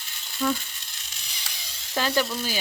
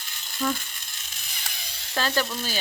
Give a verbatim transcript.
Hah. Sen de bunu yap.